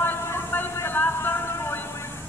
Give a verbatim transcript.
It's my last time going.